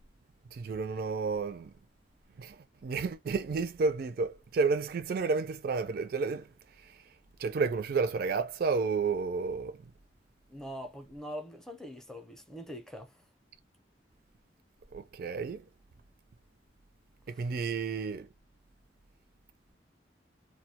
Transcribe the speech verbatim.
Ti giuro, non ho... Mi hai mi hai stordito. Cioè, è una descrizione veramente strana. per- Cioè, la- cioè, tu l'hai conosciuta la sua ragazza o... No, po- no, l'ho- solamente vista l'ho visto, niente di che. Ok. E quindi...